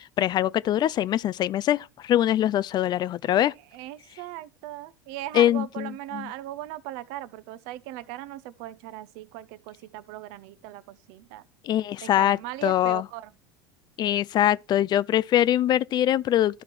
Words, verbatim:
Pero es algo que te dura seis meses. En seis meses reúnes los doce dólares otra vez. Exacto. Y es algo, por lo Entonces, menos, algo bueno para la cara, porque vos sabés que en la cara no se puede echar así cualquier cosita por los granitos, la cosita. Te cae mal y es exacto. peor. Exacto, yo prefiero invertir en productos